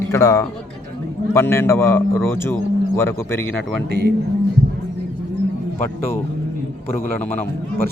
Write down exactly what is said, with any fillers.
ఇక్కడ పన్నెండవ రోజు వరకు పెరిగినటువంటి పట్టు పురుగులను మనం